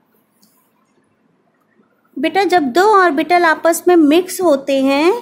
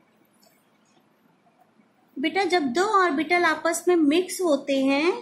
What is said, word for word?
बेटा जब दो ऑर्बिटल आपस में मिक्स होते हैं